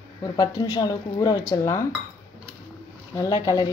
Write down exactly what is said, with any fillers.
ஒரு பத்து நிமிஷம் அளவுக்கு ஊற வச்சிடலாம். நல்லா கிளறி